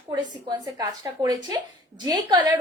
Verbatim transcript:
করে সিকোয়েন্সে কাজটা করেছে, যে কালার